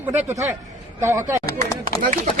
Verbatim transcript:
มันได้ตัวแท้เราเอาแก้ในยุทธ